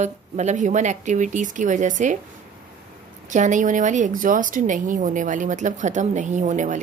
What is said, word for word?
मतलब human activities की वजह से क्या नहीं होने वाली, एग्जॉस्ट नहीं होने वाली, मतलब ख़त्म नहीं होने वाली।